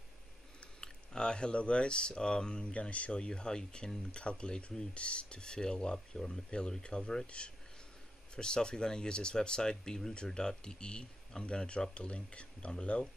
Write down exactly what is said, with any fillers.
Uh, hello guys, um, I'm gonna show you how you can calculate routes to fill up your mapillary coverage. First off, you're gonna use this website, b router dot d e. I'm gonna drop the link down below.